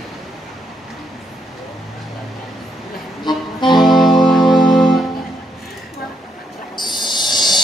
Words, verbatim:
(no speech)